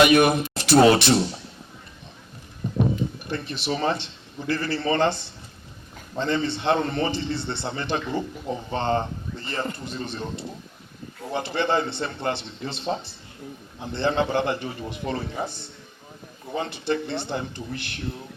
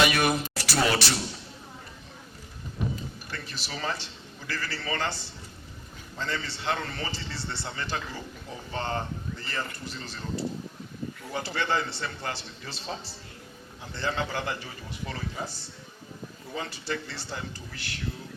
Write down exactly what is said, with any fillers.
of two oh two. Thank you so much. Good evening, mourners. My name is Harold Monti. This is the Sameta group of uh, the year two thousand two. We were together in the same class with Josephat, and the younger brother George was following us. We want to take this time to wish you